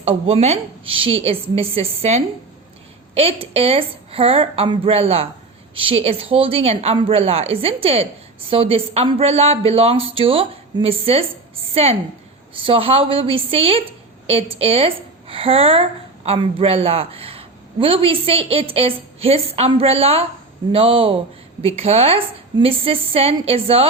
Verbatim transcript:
a woman. She is Missus Sen. It is her umbrella. She is holding an umbrella, isn't it? So this umbrella belongs to Missus Sen. So how will we say it? It is her umbrella. Will we say it is his umbrella? No, because Missus Sen is a